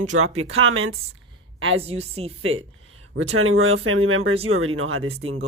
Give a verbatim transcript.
Drop your comments as you see fit. Returning royal family members, you already know how this thing goes.